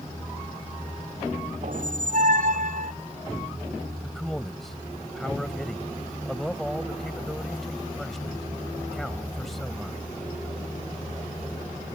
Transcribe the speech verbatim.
The coolness, power of hitting, above all the capability of taking punishment, count for so much.